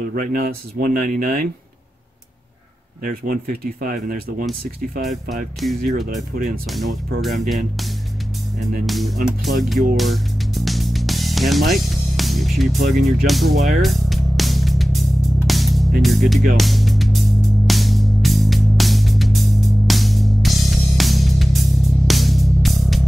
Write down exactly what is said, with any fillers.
Right now this is one ninety-nine. There's one fifty-five, and there's the one sixty-five five twenty that I put in, so I know it's programmed in. And then you unplug your hand mic. Make sure you plug in your jumper wire, and you're good to go.